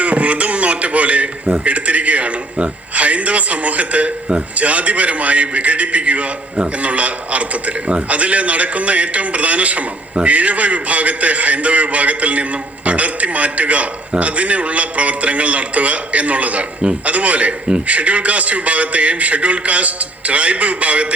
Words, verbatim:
വ്രതം നോറ്റ പോലെ എടുത്തിരിക്കുകയാണ്. ഹൈന്ദവ സമൂഹത്തെ ജാതിപരമായി വിഘടിപ്പിക്കുക എന്നുള്ള അർത്ഥത്തില് അതില് നടക്കുന്ന ഏറ്റവും പ്രധാന ശ്രമം ഈഴവ വിഭാഗത്തെ ഹൈന്ദവ വിഭാഗത്തിൽ നിന്നും അടർത്തി മാറ്റുക, അതിനുള്ള പ്രവർത്തനങ്ങൾ നടത്തുക എന്നുള്ളതാണ്. അതുപോലെ schedule caste വിഭാഗത്തെയും schedule caste tribe വിഭാഗത്തെയും